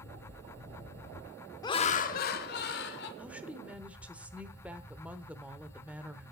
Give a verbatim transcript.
How should he manage to sneak back among them all at the manor